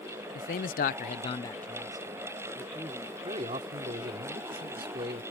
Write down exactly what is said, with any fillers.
The famous doctor had gone back to home. It was very often there was a magnificent display of